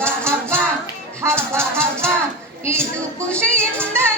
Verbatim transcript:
ಹಬ್ಬ ಹಬ್ಬ ಹಬ್ಬ ಇದು ಖುಷಿಯಿಂದ